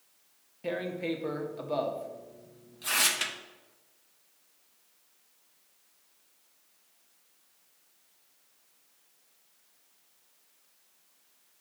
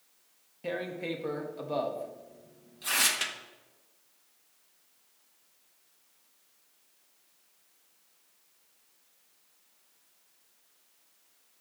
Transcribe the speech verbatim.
Tearing paper above.